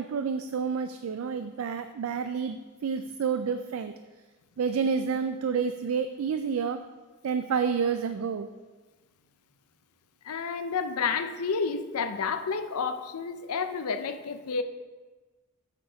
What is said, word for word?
improving so much, you know, it ba- barely feels so different. Veganism today is way easier than five years ago. And the brands really stepped up like options everywhere, like cafe